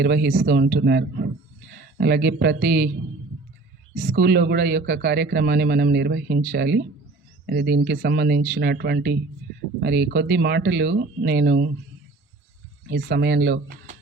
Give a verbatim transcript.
నిర్వహిస్తూ ఉంటున్నారు. అలాగే ప్రతి స్కూల్లో కూడా ఈ యొక్క కార్యక్రమాన్ని మనం నిర్వహించాలి. మరి దీనికి సంబంధించినటువంటి మరి కొద్ది మాటలు నేను ఈ సమయంలో